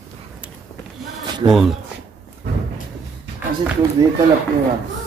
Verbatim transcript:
Oldu. Así que de la prueba.